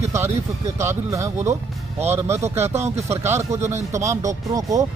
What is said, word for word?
की तारीफ के काबिल हैं वो लोग। और मैं तो कहता हूं कि सरकार को जो ना इन तमाम डॉक्टरों को